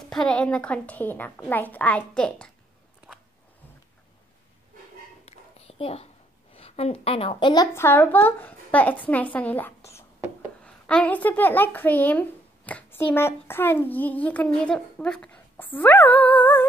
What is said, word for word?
put it in the container like I did. Yeah, and I know it looks horrible, but it's nice on your lips. And it's a bit like cream, so you might can you, you can use it with cream.